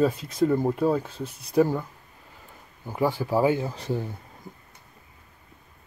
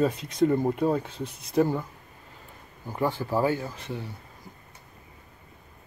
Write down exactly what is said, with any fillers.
à fixer le moteur avec ce système là. Donc là c'est pareil, hein, c'est